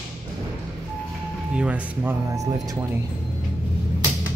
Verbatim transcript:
U S modernized Liv twenty.